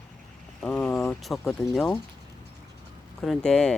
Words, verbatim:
어, 줬거든요. 그런데